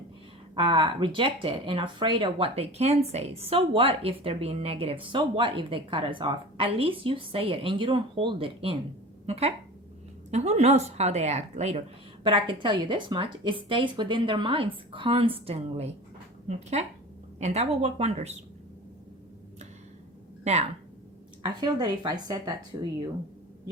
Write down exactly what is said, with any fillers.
uh, rejected and afraid of what they can say. So what if they're being negative? So what if they cut us off? At least you say it and you don't hold it in, okay? And who knows how they act later. But I can tell you this much, it stays within their minds constantly, okay? And that will work wonders. Now, I feel that if I said that to you,